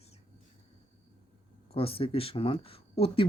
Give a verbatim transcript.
cos sec সমান অতি